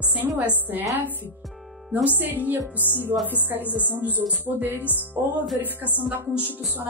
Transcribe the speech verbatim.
Sem o S T F, não seria possível a fiscalização dos outros poderes ou a verificação da constitucionalidade